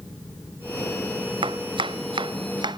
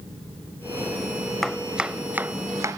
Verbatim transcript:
(no speech)